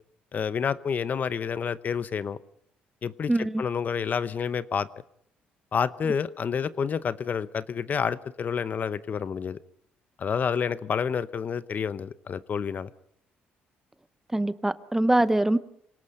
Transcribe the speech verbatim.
அ வினாக்கும் என்ன மாரி விதங்கள தேர்வு செய்யணும்? எப்படி செக் ம். பண்ணணுங்கிற எல்லா விஷயங்களையுமே பார்த்தேன். பார்த்து அந்த இத கொஞ்சம் கத்துக்கிறது கத்துக்கிட்டு அடுத்த தேர்வுல என்னால வெற்றி பெற முடிஞ்சது. அதாவது அதில எனக்கு பலவீனம் இருக்கிறதுங்கிறது தெரிய வந்தது. அந்த தோல்வினால. கண்டிப்பா. ரொம்ப அது ரொம்ப